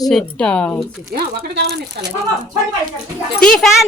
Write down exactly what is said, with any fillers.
set తీ fan